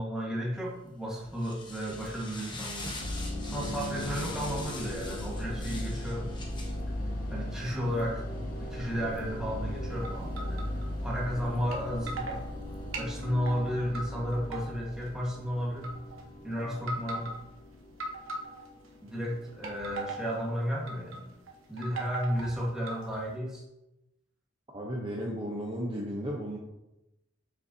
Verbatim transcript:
olmana gerek yok. Vasıflı ve başarılı bir insan olmak. Ama saf ekonomik anlamda bile yani objektif iyi geçiyorum. Yani kişi olarak, kişi değerleri falan da geçiyorum ama para kazanma açısından olabilir, insanlara pozitif etki etme açısından olabilir. Üniversite okuma direkt e, şey anlamına gelmiyor yani. Herhangi bir lise okuyandan daha iyi değiliz. Abi benim burnumun dibinde bunun